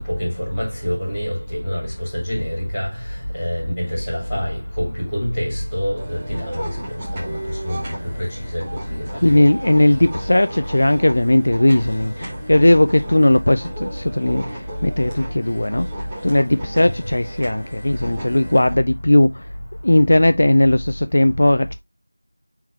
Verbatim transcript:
poche informazioni ottieni una risposta generica, eh, mentre se la fai con più contesto eh, ti dà una risposta assolutamente più precisa e così. Nel, e nel deep search c'è anche ovviamente il reasoning. Io devo che tu non lo puoi mettere tutti e due, no? Nel deep search c'hai sia anche il reasoning, cioè lui guarda di più internet e nello stesso tempo